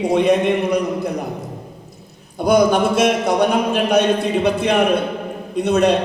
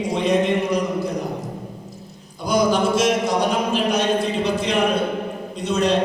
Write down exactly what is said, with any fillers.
പോയേക്കുള്ളത് നമുക്കെല്ലാം. അപ്പോൾ നമുക്ക് കവനം രണ്ടായിരത്തി ഇരുപത്തി ആറ് ഇന്നിവിടെ